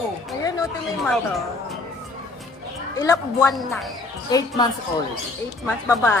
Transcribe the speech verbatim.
Ayun, no, tingnan mo to. Ilang buwan na? eight months old. eight months, babae.